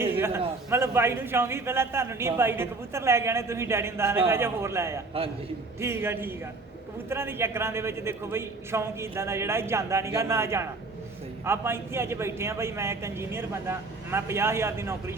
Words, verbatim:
ਮਤਲਬ ਬਾਈ ਨੂੰ ਸ਼ੌਂਕ ਹੀ ਪਹਿਲਾਂ ਤੁਹਾਨੂੰ ਨਹੀਂ ਬਾਈ ਨੇ ਕਬੂਤਰ ਲੈ ਕੇ ਆਣੇ ਤੁਸੀਂ ਡੈਡੀ ਨੂੰ ਦੱਸਣਾ ਜਾਂ ਹੋਰ ਲੈ ਆ। ਹਾਂਜੀ ਠੀਕ ਆ ਠੀਕ ਆ। ਕਬੂਤਰਾਂ ਦੇ ਚੱਕਰਾਂ ਦੇ ਵਿੱਚ ਦੇਖੋ ਬਈ ਸ਼ੌਂਕ ਇਦਾਂ ਦਾ ਜਿਹੜਾ ਜਾਂਦਾ ਨਹੀਂਗਾ ਨਾ ਜਾਣਾ। ਆਪਾਂ ਇੱਥੇ ਅੱਜ ਬੈਠੇ ਆ ਬਈ, ਮੈਂ ਇੱਕ ਇੰਜੀਨੀਅਰ ਬੰਦਾ, ਮੈਂ ਪੰਜਾਹ ਹਜ਼ਾਰ ਦੀ ਨੌਕਰੀ